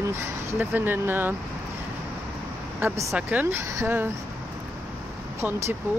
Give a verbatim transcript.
living in uh, Abersacan, uh, Pontypool.